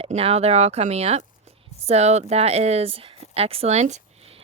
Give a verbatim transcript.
now they're all coming up. So that is excellent.